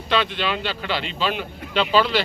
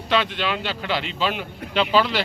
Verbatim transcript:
ਖੇਤਾਂ 'ਚ ਜਾਣ ਜਾਂ ਖਿਡਾਰੀ ਬਣਨ ਜਾਂ ਪੜ੍ਹ ਲਿਖ